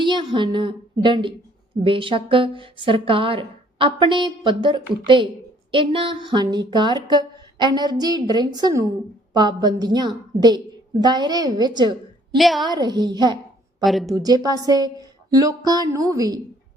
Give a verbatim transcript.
ਦੀਆਂ ਹਨ ਡੰਡੀ। ਬੇਸ਼ੱਕ ਸਰਕਾਰ ਆਪਣੇ ਪੱਧਰ ਉੱਤੇ ਇਹਨਾਂ ਹਾਨੀਕਾਰਕ ਐਨਰਜੀ ਡਰਿੰਕਸ ਨੂੰ ਪਾਬੰਦੀਆਂ ਦੇ ਦਾਇਰੇ ਵਿੱਚ ਲਿਆ ਰਹੀ ਹੈ, ਪਰ ਦੂਜੇ ਪਾਸੇ ਲੋਕਾਂ ਨੂੰ ਵੀ